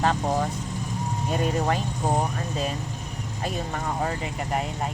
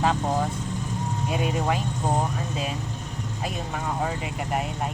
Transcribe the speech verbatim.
Tapos, i-rewind ko and then, ayun, mga order kagaya like